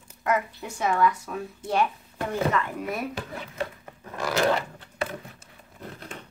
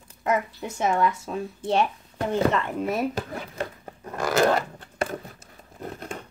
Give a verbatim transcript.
Or, this is our last one yet that we've gotten in.